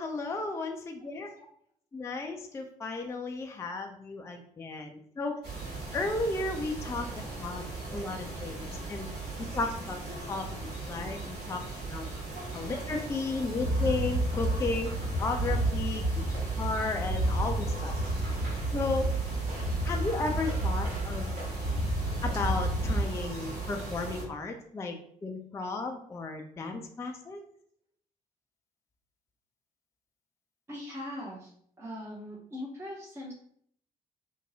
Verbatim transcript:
Hello, once again. It's nice to finally have you again. So, earlier we talked about a lot of things, and we talked about the hobbies, right? We talked about calligraphy, knitting, cooking, photography, guitar, and all this stuff. So, have you ever thought of about trying performing arts like improv or dance classes? I have. Um, improv seems